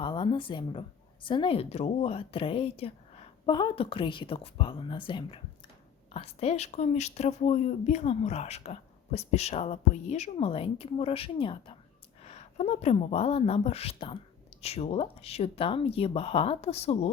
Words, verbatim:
впала на землю. За нею друга, третя. Багато крихіток впало на землю. А стежкою між травою бігла мурашка, поспішала по їжу маленьким мурашенятам. Вона прямувала на баштан. Чула, що там є багато солодких